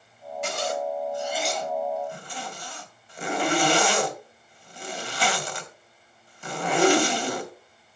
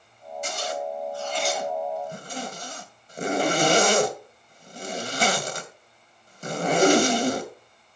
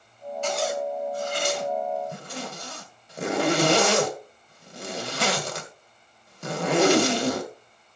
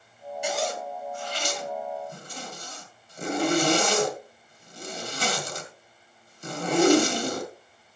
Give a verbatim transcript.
(no speech)